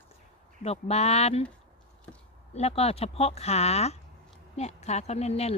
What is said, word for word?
ดอกบานแล้วก็เฉพาะขาเนี่ยขาเขาแน่นๆ